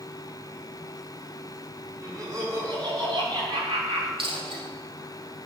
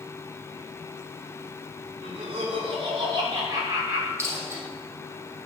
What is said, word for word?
(no speech)